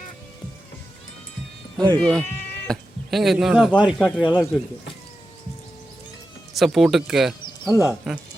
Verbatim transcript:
ಹೆಂಗೈತೆ ನೋಡಿ ಭಾರಿ ಕಟ್ರಿ ಎಲ್ಲ ಸಪೋಟಕ್ಕೆ ಅಲ್ಲ